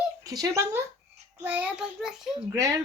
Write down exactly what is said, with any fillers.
কিসের বাংলা? গ্রায়ার বাংলা কি? গ্রায়ার